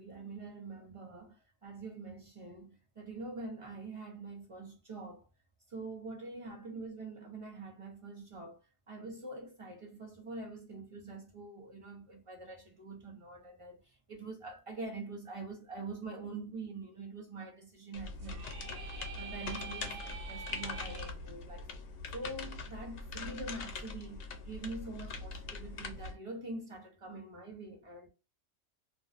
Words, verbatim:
I mean, I remember, as you've mentioned, that you know when I had my first job. So what really happened was when when I had my first job, I was so excited. First of all, I was confused as to you know if, whether I should do it or not, and then it was uh, again it was I was I was my own queen. You know, it was my decision as well. My parents only requested what I want to do. Like so, that freedom actually gave me so much positivity that you know things started coming my way, and